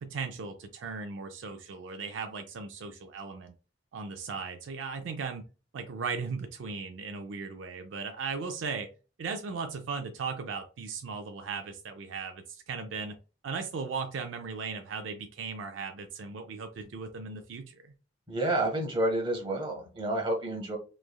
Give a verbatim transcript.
potential to turn more social or they have like some social element on the side. So yeah, I think I'm like right in between in a weird way. But I will say it has been lots of fun to talk about these small little habits that we have. It's kind of been a nice little walk down memory lane of how they became our habits and what we hope to do with them in the future. Yeah, I've enjoyed it as well. You know, I hope you enjoy